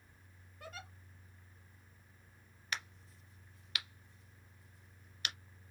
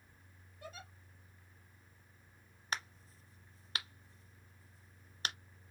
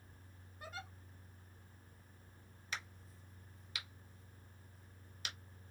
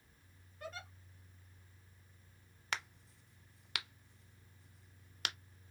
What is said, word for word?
(no speech)